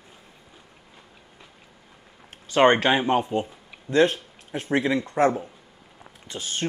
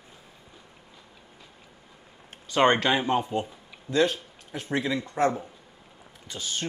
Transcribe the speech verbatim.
Sorry, giant mouthful. This is freaking incredible. It's a super